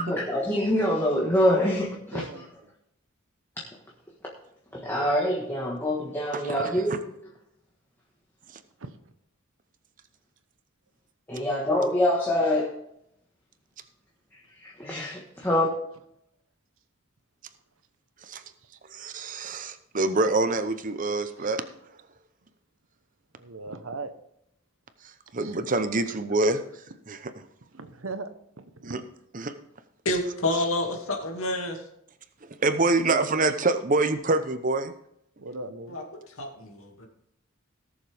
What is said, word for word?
I think you don't know what you're doing. Alright, down, both down, y'all do. And y'all don't be outside. Huh? Little Brett, on that with you, uh, Splat? Yeah, hi. Look, we're trying to get you, boy. Paulo, what's up, man? Hey, boy, you not from that tuck, boy. You perfect, boy. What up, man? What talking about?